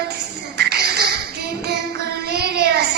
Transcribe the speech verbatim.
Didn't